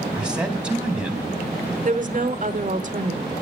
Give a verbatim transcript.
I said Tyrion. There was no other alternative.